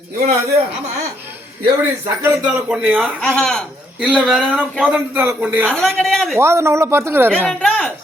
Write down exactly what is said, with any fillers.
இவனா அது? ஆமா. எப்படி சக்கரத்தால கொண்டையா இல்ல வேற எதனா கோதண்டத்தால கொண்டையா? அதெல்லாம் கிடையாது. கோதண்ட உள்ள படுத்துக்கிறாரு.